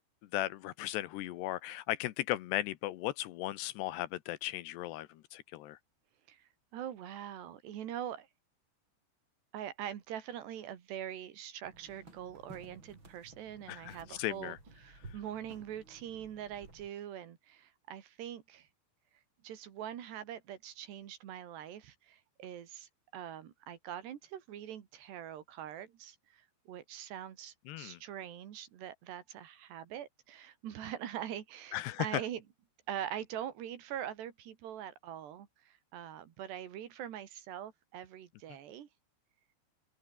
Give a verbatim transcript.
that represent who you are. I can think of many, but what's one small habit that changed your life in particular? Oh, wow. You know, I, I'm definitely a very structured, goal-oriented person, and I have a Same whole here. morning routine that I do. And I think just one habit that's changed my life is um, I got into reading tarot cards, which sounds Mm. strange that that's a habit, but I I uh, I don't read for other people at all, uh, but I read for myself every Mhm. day.